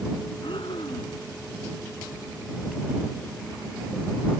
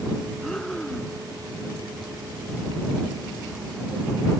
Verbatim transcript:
(no speech)